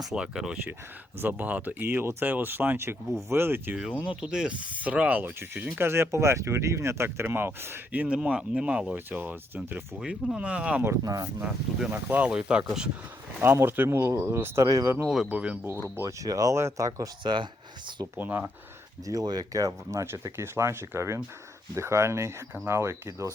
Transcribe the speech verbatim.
масла, коротше, забагато. І оцей ось шланчик був вилетів, і воно туди срало чуть-чуть. Він каже, я поверхню рівня так тримав. І нема, немало цього центрифуги. І воно на аморт на, на, туди наклало. І також аморт йому старий вернули, бо він був робочий. Але також це ступуна діло, яке, наче такий шланчик, а він дихальний канал, який досить